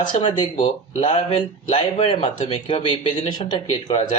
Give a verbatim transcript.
আজকে আমরা দেখব লারাভেল লাইব্রেরির মাধ্যমে কিভাবে এই পেজিনেশনটা ক্রিয়েট করা যায়।